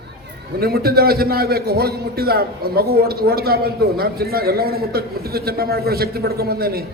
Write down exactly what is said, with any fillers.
ನೀವು ಮುಟ್ಟಿದ ಜಾಗ ಚಿನ್ನ ಆಗಬೇಕು. ಹೋಗಿ ಮುಟ್ಟಿದ ಮಗು ಓಡ್ತಾ ಓಡ್ತಾ ಬಂತು, ನಾನು ಚಿನ್ನ ಎಲ್ಲವನ್ನು ಮುಟ್ಟ ಮುಟ್ಟಿದ ಚಿನ್ನ ಮಾಡ್ಕೊಳ್ಳೋ ಶಕ್ತಿ ಪಡ್ಕೊಂಡ್ ಬಂದೇನಿ.